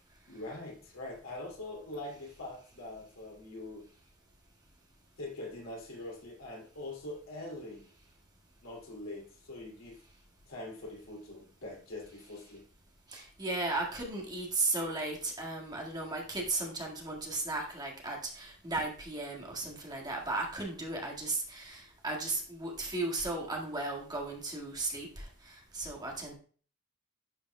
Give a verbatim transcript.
Right, right. I also like the fact that um, you take your dinner seriously and also early, not too late, so you give time for the food to digest before sleep. Yeah, I couldn't eat so late. Um, I don't know, my kids sometimes want to snack like at nine p m or something like that, but I couldn't do it. I just I just would feel so unwell going to sleep. So I tend